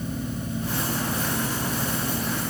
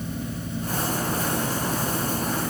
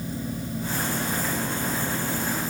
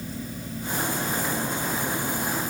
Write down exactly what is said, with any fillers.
(no speech)